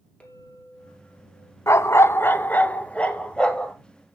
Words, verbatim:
(no speech)